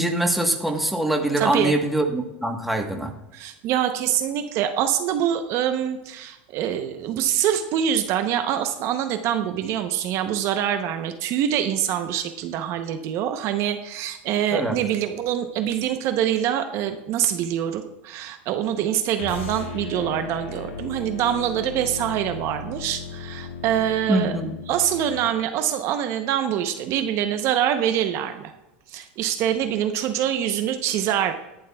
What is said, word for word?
incinme söz konusu olabilir. Tabii. Anlayabiliyorum bundan kaygını. Ya kesinlikle. Aslında bu ım, e, bu sırf bu yüzden ya aslında ana neden bu biliyor musun? Ya bu zarar verme. Tüyü de insan bir şekilde hallediyor. Hani e, Evet. ne bileyim bunun bildiğim kadarıyla e, nasıl biliyorum? E, Onu da Instagram'dan videolardan gördüm. Hani damlaları vesaire varmış. Hı Ee, hı. Asıl önemli, asıl ana neden bu işte. Birbirlerine zarar verirler mi? İşte ne bileyim çocuğun yüzünü çizer